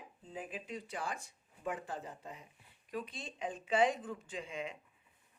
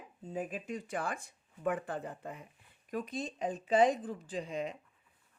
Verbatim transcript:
negative charge बढ़ता जाता है, क्योंकि एल्काइल ग्रुप जो है